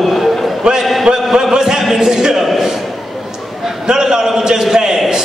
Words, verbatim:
What, what, what, what's happening here? Another law that we just passed.